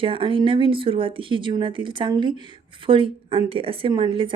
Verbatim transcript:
आणि नवीन सुरुवात ही जीवनातील चांगली फळी आणते असे मानले जाते.